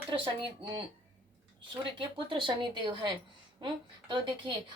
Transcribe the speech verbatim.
पुत्र शनि सूर्य के पुत्र शनिदेव हैं। तो देखिए